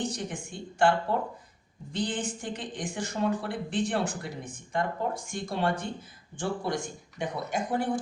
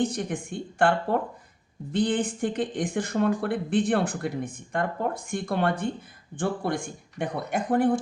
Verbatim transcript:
H এঁকেছি, তারপর BH থেকে এস এর সমান করে বিজি অংশ কেটে নিয়েছি, তারপর সি কমা জি যোগ করেছি। দেখো এখনই